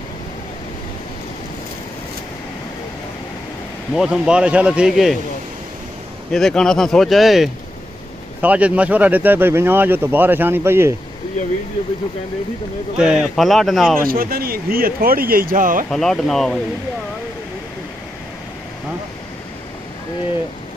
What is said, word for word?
मौसम बारिश वाला थी गए ये कारण असां सोचा है साजिद मशवरा देता है भाई वञा जो तो बारिश आनी पई है ते फ्लड ना वञे थोड़ी जी जा फ्लड ना वञे।